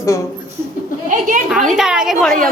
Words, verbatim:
আমি তার আগে ঘরে যাব।